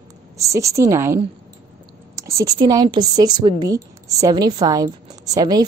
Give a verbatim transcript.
sixty-nine. sixty-nine plus six would be seventy-five. seventy-five